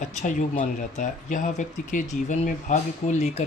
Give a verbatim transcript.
अच्छा योग माना जाता है। यह व्यक्ति के जीवन में भाग्य को लेकर